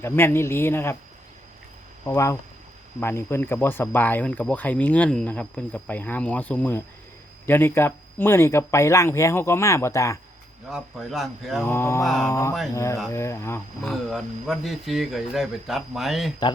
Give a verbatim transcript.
กับแม่นนี่ลีนะครับเพราะว่าบ้านนี้เพิ่นกับบ่สบายเพิ่นกับบ่ใครมีเงินนะครับเพิ่นกับไปหาหมอซุมื้อเดี๋ยวนี้กับมื้อนี้กับไปล้างแผลเฮาก็มาบ่ตาครับไปล้างแผลเฮาก็มาทำไมนี่ล่ะมื้อวันที่สี่ก็จะได้ไปตัดไหม